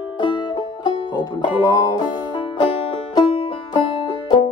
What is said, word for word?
Open, pull off.